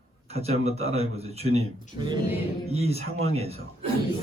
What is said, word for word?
같이 한번 따라해보세요. 주님, 주님. 이 상황에서